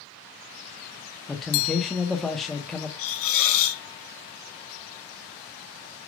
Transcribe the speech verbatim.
The temptation of the flesh shall come up